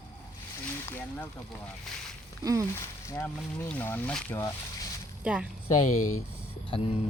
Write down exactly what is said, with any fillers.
มีเตียนแล้วก็บอกอืมยามมันมีหนอนมาเจาะจ้ะใส่อัน